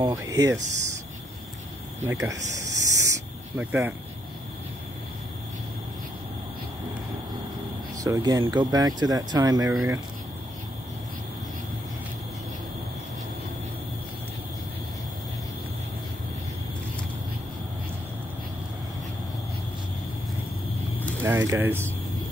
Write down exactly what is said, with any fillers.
hiss, like a like that. So again, go back to that time area. Alright guys,